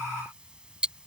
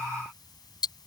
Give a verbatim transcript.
(no speech)